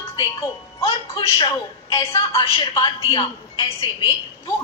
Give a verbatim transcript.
देखो और खुश रहो ऐसा आशीर्वाद दिया। ऐसे में वो